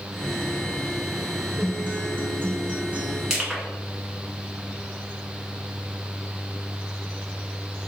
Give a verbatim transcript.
(no speech)